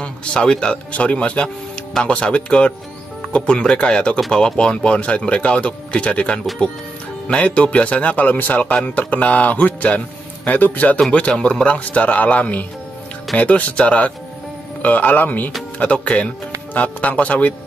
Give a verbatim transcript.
sawit, sorry maksudnya tangkos sawit ke kebun mereka ya, atau ke bawah pohon-pohon sawit mereka untuk dijadikan pupuk. Nah itu biasanya kalau misalkan terkena hujan, nah itu bisa tumbuh jamur merang secara alami. Nah itu secara e, alami atau gen, nah, tangkos sawit